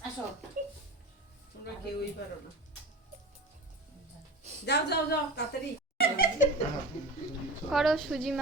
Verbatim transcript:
আসো, তোমরা কেউই পারো না। যাও যাও যাও তাড়াতাড়ি করো সুজি।